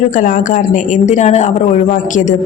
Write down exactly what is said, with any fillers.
ഒരു കലാകാരനെ എന്തിനാണ് അവർ ഒഴിവാക്കിയത്?